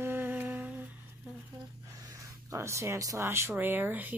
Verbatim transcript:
Gotta say, slash rare.